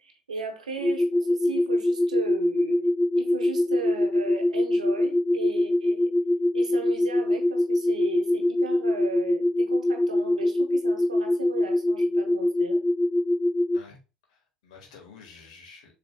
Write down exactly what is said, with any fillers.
Et après, je pense aussi, il faut juste, heu, il faut juste, heu, enjoy et et et s'amuser avec parce que c'est c'est hyper, heu, décontractant. En vrai, je trouve que c'est un sport assez relaxant, je vais pas te mentir. Ouais. Bah, je t'avoue, je je je